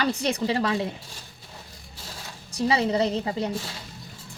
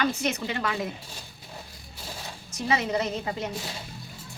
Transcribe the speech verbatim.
Mix చేసుకుంటేనే బాగుండేది. చిన్నదైంది కదా ఇది పప్పిలి అందుకు.